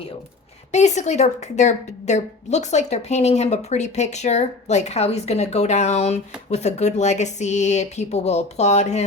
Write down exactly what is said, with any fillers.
you. Basically, they're they're they're looks like they're painting him a pretty picture, like how he's gonna go down with a good legacy. People will applaud him.